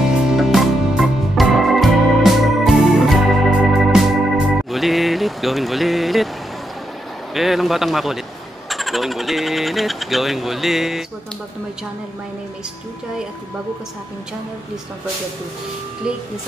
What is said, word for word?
Gulilit, going gulilit. Eh, lang batang makulit. Going gulilit, going gulilit. Welcome back to my channel. My name is Chuchay. At kung bago ka sa aking channel, please don't forget to click the